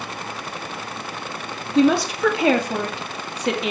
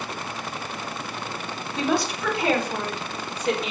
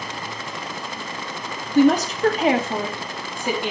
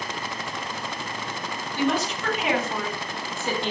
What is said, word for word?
"We must prepare for it," said Amy.